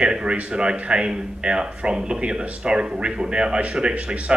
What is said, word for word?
categories that I came out from looking at the historical record. Now, I should actually say